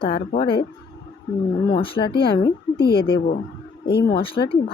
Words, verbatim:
তারপরে মশলাটি আমি দিয়ে দেব। এই মশলাটি